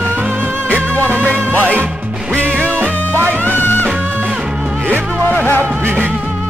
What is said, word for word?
If you wanna make white, we'll fight. If you wanna have peace,